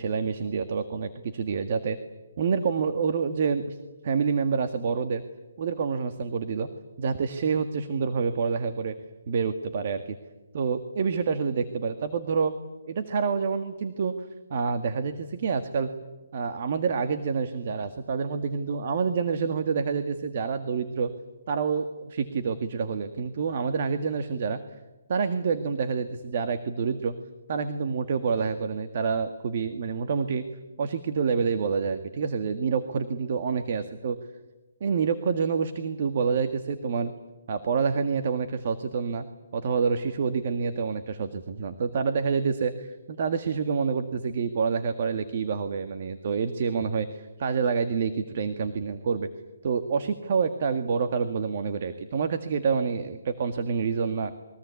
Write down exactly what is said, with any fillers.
সেলাই মেশিন দিয়ে অথবা কোনো একটা কিছু দিয়ে, যাতে অন্যের কর্ম ওর যে ফ্যামিলি মেম্বার আছে বড়দের, ওদের কর্মসংস্থান করে দিল, যাতে সে হচ্ছে সুন্দরভাবে পড়ালেখা করে বের উঠতে পারে আর কি। তো এই বিষয়টা আসলে দেখতে পারে। তারপর ধরো এটা ছাড়াও যেমন কিন্তু আহ দেখা যাইতেছে কি আজকাল আহ, আমাদের আগের জেনারেশন যারা আছে তাদের মধ্যে কিন্তু, আমাদের জেনারেশন হয়তো দেখা যাইতেছে যারা দরিদ্র তারাও শিক্ষিত কিছুটা হলে, কিন্তু আমাদের আগের জেনারেশন যারা, তারা কিন্তু একদম দেখা যাইতেছে যারা একটু দরিদ্র তারা কিন্তু মোটেও পড়ালেখা করে নাই, তারা খুবই মানে মোটামুটি অশিক্ষিত লেভেলেই বলা যায় আর কি। ঠিক আছে, যে নিরক্ষর কিন্তু অনেকে আছে। তো এই নিরক্ষর জনগোষ্ঠী কিন্তু বলা যাইতেছে তোমার আহ, পড়ালেখা নিয়ে তেমন একটা সচেতন না, অথবা ধরো শিশু অধিকার নিয়ে তেমন একটা সচেতন না। তো তারা দেখা যাইতেছে তাদের শিশুকে মনে করতেছে কি পড়ালেখা করাইলে কি বা হবে, মানে তো এর চেয়ে মনে হয় কাজে লাগাই দিলে কিছুটা ইনকাম টিনকাম করবে। তো অশিক্ষাও একটা আমি বড় কারণ বলে মনে করি আর কি। তোমার কাছে কি এটা মানে একটা কনসার্নিং রিজন না?